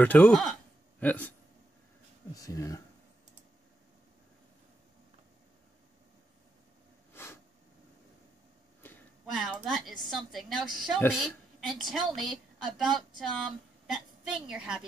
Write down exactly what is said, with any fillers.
Too. Huh. Yes. Let's see now. Wow, that is something. Now show yes. me and tell me about um, that thing you're having.